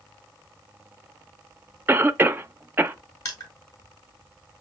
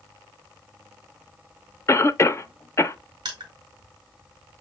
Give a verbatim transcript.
(no speech)